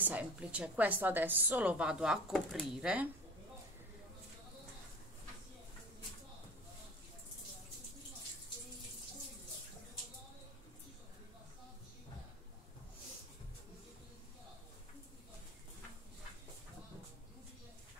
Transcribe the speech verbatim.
semplice. Questo adesso lo vado a coprire